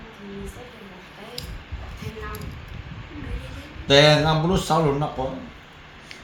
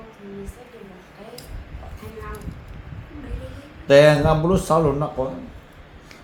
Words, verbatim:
Kaya nga, bro, salon ako.